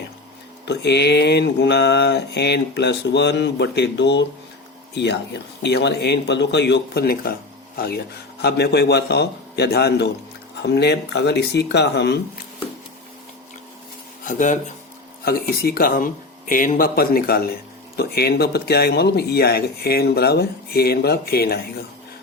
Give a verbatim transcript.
तो एन गुना N plus one बटे दो, ये आ गया। ये हमारे एन पदों का योगफल निकला आ गया। अब मेरे को एक बात और या ध्यान दो, हमने अगर इसी का हम अगर अगर इसी का हम एन बा पद निकाल लें तो एन बा पद क्या आएगा मालूम, ये आएगा एन बराबर ए एन बराबर एन आएगा।